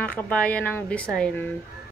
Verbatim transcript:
Mga kabayan ng design.